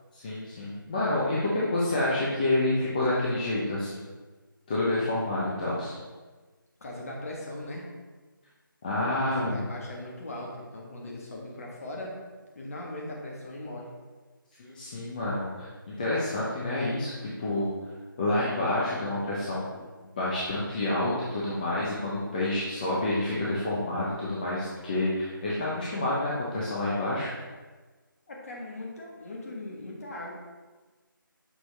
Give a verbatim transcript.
sim, sim. Mano, e por que que você acha que ele ficou daquele jeito, assim? Todo deformado e tal? Por causa da pressão, né? A massa Ah, lá embaixo é muito alta, então quando ele sobe pra fora, ele não aguenta a pressão e morre. sim, sim, mano. Interessante, né? Isso, tipo, lá embaixo tem uma pressão bastante alta e tudo mais, e quando o peixe sobe, ele fica deformado e tudo mais, porque ele tá acostumado, né, com a pressão lá embaixo. É porque é muita, muito, muita água.